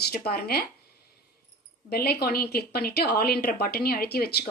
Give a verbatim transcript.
வச்சுட்டு பாருங்கள். பெல் ஐக்கானையும் கிளிக் பண்ணிவிட்டு ஆல் என்ற பட்டனையும் அழுத்தி வச்சுக்கோங்க.